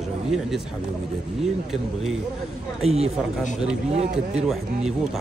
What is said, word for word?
عندي صحابي وداديين، كنبغي اي فرقه مغربيه كدير واحد النيفو